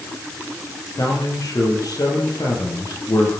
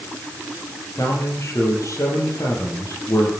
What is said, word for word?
Counting showed seven fathoms were